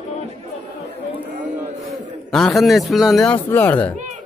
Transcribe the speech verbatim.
Narxini necha puldan deyapsiz bularni?